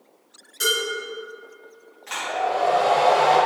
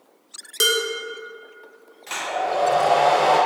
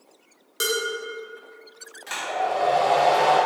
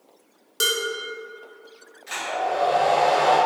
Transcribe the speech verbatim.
(no speech)